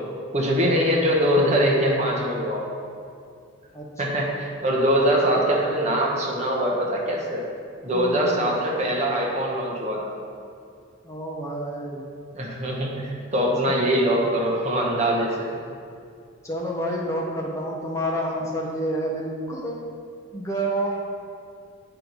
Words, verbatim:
कुछ भी नहीं है जो दो हज़ार एक या पांच में हुआ। अच्छा। और दो हज़ार सात का मैंने नाम सुना हुआ है, पता कैसे? हाँ। दो हज़ार सात में पहला आईफोन लॉन्च हुआ ओ भाई। था। तो अपना चलो। यही लॉक करो अंदाजे से। चलो भाई लॉक करता हूँ, तुम्हारा आंसर ये है बिल्कुल गलत।